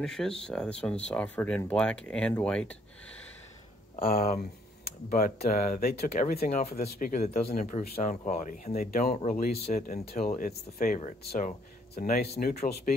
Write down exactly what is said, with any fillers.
finishes. Uh, this one's offered in black and white. Um, but uh, they took everything off of the speaker that doesn't improve sound quality, and they don't release it until it's the favorite. So it's a nice neutral speaker.